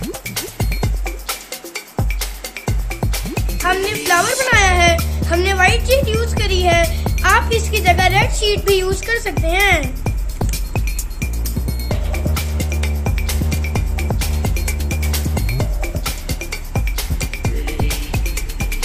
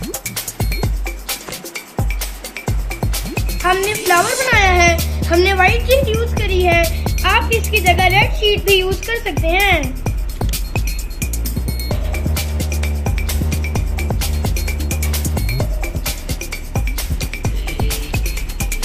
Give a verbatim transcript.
हमने फ्लावर बनाया है, हमने व्हाइट शीट यूज करी है। आप इसकी जगह रेड शीट भी यूज कर सकते हैं।